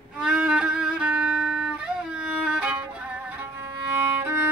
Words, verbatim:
(no speech)